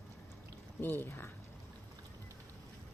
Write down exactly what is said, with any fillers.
นี่ค่ะ